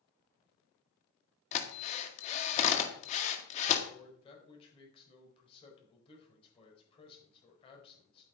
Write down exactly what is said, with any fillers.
or that which makes no perceptible difference by its presence or absence